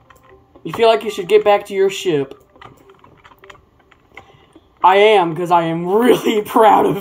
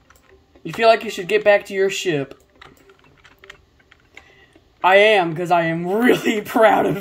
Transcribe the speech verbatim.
You feel like you should get back to your ship. I am, because I am really proud of